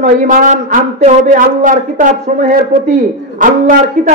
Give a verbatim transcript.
ঈমান আনতে হবে আল্লাহর কিতাব সমূহের প্রতি। আল্লাহর কিতাব